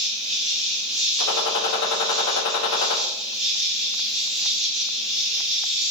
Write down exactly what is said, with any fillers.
(no speech)